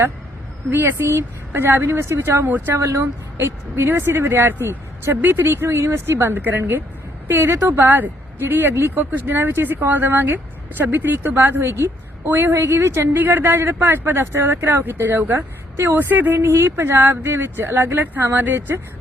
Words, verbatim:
ਵੀ ਅਸੀਂ ਪੰਜਾਬ ਯੂਨੀਵਰਸਿਟੀ ਬਚਾਓ ਮੋਰਚਾ ਵੱਲੋਂ ਯੂਨੀਵਰਸਿਟੀ ਦੇ ਵਿਦਿਆਰਥੀ ਛੱਬੀ ਤਰੀਕ ਨੂੰ ਯੂਨੀਵਰਸਿਟੀ ਬੰਦ ਕਰਨਗੇ ਤੇ ਇਹਦੇ ਤੋਂ ਬਾਅਦ ਜਿਹੜੀ ਅਗਲੀ ਕੁਝ ਦਿਨਾਂ ਵਿੱਚ ਅਸੀਂ ਕਾਲ ਦੇਵਾਂਗੇ ਛੱਬੀ ਤਰੀਕ ਤੋਂ ਬਾਅਦ ਹੋਏਗੀ ਉਹ ਇਹ ਹੋਏਗੀ ਵੀ ਚੰਡੀਗੜ੍ਹ ਦਾ ਜਿਹੜਾ ਭਾਜਪਾ ਦਫ਼ਤਰ ਉਹਦਾ ਘਿਰਾਓ ਕੀਤਾ ਜਾਊਗਾ ਤੇ ਉਸੇ ਦਿਨ ਹੀ ਪੰਜਾਬ ਦੇ ਵਿੱਚ ਅਲੱਗ-ਅਲੱਗ ਥਾਵਾਂ ਦੇ ਵਿੱਚ